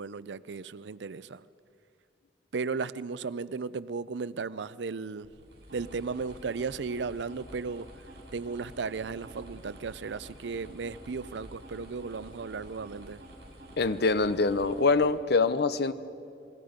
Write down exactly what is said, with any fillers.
bueno, ya que eso nos interesa. Pero lastimosamente no te puedo comentar más del, del tema. Me gustaría seguir hablando, pero tengo unas tareas en la facultad que hacer, así que me despido, Franco. Espero que volvamos a hablar nuevamente. Entiendo, entiendo. Bueno, quedamos haciendo